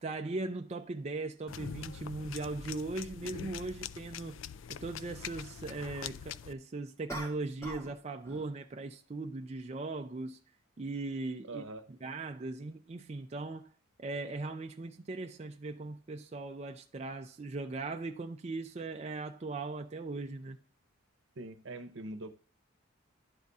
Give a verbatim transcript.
estaria no top dez, top vinte mundial de hoje, mesmo hoje tendo todas essas, é, essas tecnologias a favor, né, para estudo de jogos e, e Aham. jogadas, en- enfim. Então, é, é realmente muito interessante ver como que o pessoal lá de trás jogava e como que isso é, é atual até hoje, né? Sim, é, mudou